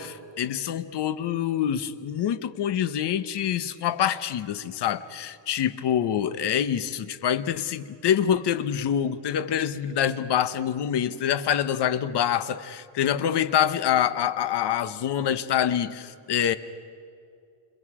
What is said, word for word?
eles são todos muito condizentes com a partida, assim, sabe? Tipo, é isso. Tipo, aí teve o roteiro do jogo, teve a previsibilidade do Barça em alguns momentos, teve a falha da zaga do Barça, teve aproveitar a, a, a, a zona de estar ali... É,